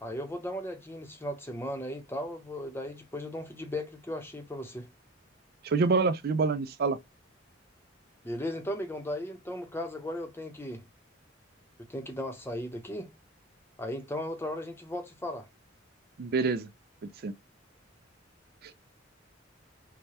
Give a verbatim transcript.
Aí eu vou dar uma olhadinha nesse final de semana aí e tal. eu vou- daí depois eu dou um feedback do que eu achei pra você. Show de bola, show de bola nisso. Fala. Beleza? Então, amigão, daí então no caso agora eu tenho que eu tenho que dar uma saída aqui. Aí então outra hora a gente volta a se falar. Beleza, pode ser.